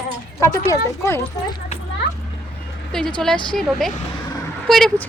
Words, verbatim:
কাঁচা পেঁয়াজ দেয় কই? তো এই যে চলে আসছি রোডে। কই রে ফুচকা?